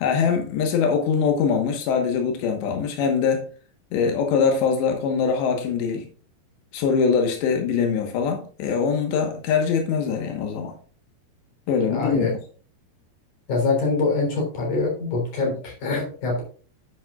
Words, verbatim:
Ha, hem mesela okulunu okumamış, sadece bootcamp almış, hem de e, o kadar fazla konulara hakim değil. Soruyorlar işte bilemiyor falan. E, onu da tercih etmezler yani o zaman. Böyle bir durum var. Yani ya zaten bu en çok parayı bootcamp yap